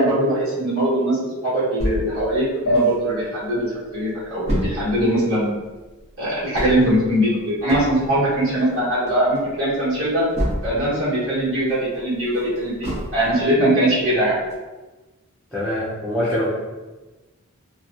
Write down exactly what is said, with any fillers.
برضه بحس ان برضه الناس اصحابك اللي حواليك هم برضه اللي بيحددوا شخصيتك او بيحددوا مثلا آه، الحاجه اللي انت ممكن بيه. انا مثلا صحابك مش مثلا حد ممكن تلاقي مثلا شله ده مثلا بيكلم دي وده بيكلم دي وده بيكلم دي، يعني شلتنا ما كانتش كده يعني. تمام، امال كانوا